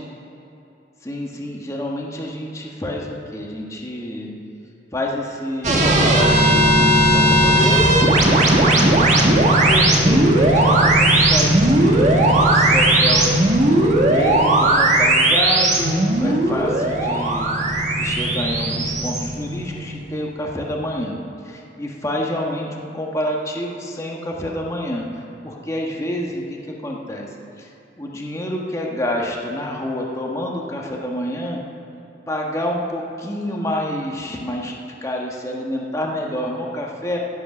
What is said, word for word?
Sim, sim. Geralmente a gente faz o quê? A gente faz esse... É fácil de chegar em alguns pontos turísticos e ter o café da manhã. E faz realmente um comparativo sem o café da manhã. Porque às vezes o que, que acontece? O dinheiro que é gasto na rua tomando o café da manhã, pagar um pouquinho mais, mais caro e se alimentar melhor no café,